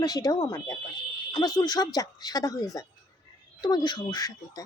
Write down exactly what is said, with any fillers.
না সেটাও আমার ব্যাপার, আমার চুল সব যাক, সাদা হয়ে যাক, তোমাকে সমস্যা কোথায়?